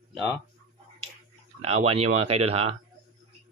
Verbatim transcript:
No? Naawan niyo mga kaidol ha.